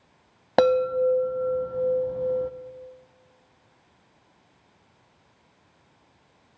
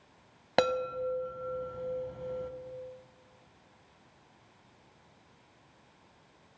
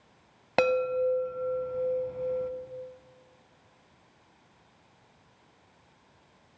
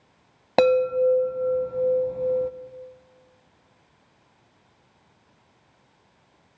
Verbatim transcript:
(no speech)